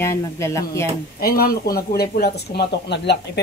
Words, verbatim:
Yan, maglalak yan. Ayun ma'am, kung nagkulay pula, tapos kumatok, naglock.